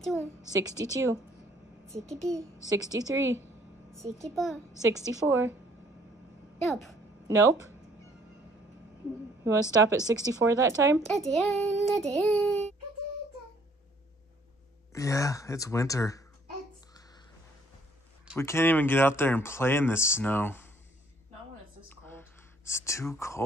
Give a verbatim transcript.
sixty-two, sixty-three, sixty-four. Nope. Nope? You want to stop at sixty-four that time? Yeah, it's winter. We can't even get out there and play in this snow. Not when it's this cold. It's too cold.